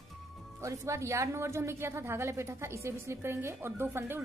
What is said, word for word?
और इसके बाद यार्न ओवर जो हमने किया था, धागा लपेटा था, इसे भी स्लिप करेंगे और दो फंदे